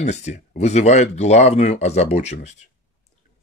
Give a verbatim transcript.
вызывает главную озабоченность.